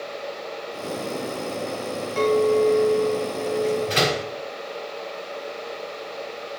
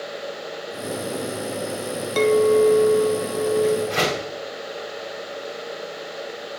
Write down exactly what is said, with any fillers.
(no speech)